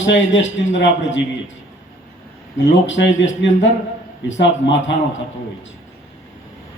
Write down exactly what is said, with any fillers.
લોકશાહી દેશની અંદર આપણે જીવીએ છીએ. લોકશાહી દેશની અંદર હિસાબ માથાનો થતો હોય છે.